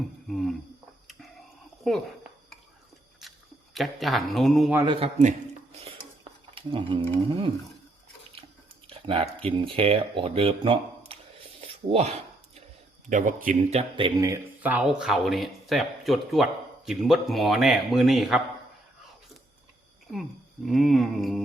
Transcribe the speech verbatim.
โอ้จัดจ้านนัวๆเลยครับเนี่ยขนาดกินแค่ออเดิร์ฟเนาะว้าเดี๋ยวว่ากินจัดเต็มเนี่ยเซ้าเข่าเนี่ยแซ่บจวดจวดกินมดหมอแน่มือนี่ครับอืม